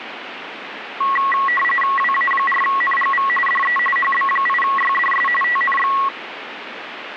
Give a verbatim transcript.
(no speech)